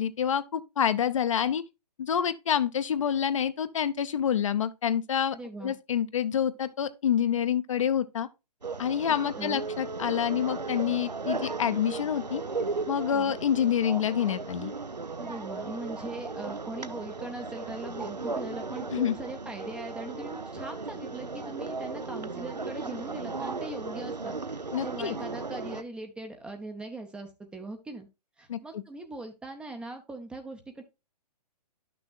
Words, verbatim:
तेव्हा खूप फायदा झाला आणि जो व्यक्ती आमच्याशी बोलला नाही, तो त्यांच्याशी बोलला. मग त्यांचा अरे वाह! एकूणच इंटरेस्ट जो होता तो इंजिनिअरिंगकडे होता आणि हे आम्हाला लक्षात आलं आणि मग त्यांनी ती जी ॲडमिशन होती, मग अ, इंजिनिअरिंगला घेण्यात आली. अरे वाह! म्हणजे अ, कोणी बोलकं नसेल त्याला बोलकं बनायला पण खूप सारे फायदे आहेत आणि तुम्ही खूप छान सांगितलं, की तुम्ही त्यांना काउन्सिलरकडे घेऊन गेलात कारण ते योग्य असतात. जेव्हा नक्कीच, एखादा करियर रिलेटेड अ, निर्णय घ्यायचा असतो तेव्हा, हो की नाही? मग नक्कीच. तुम्ही बोलताना आहे ना कोणत्या गोष्टीकडे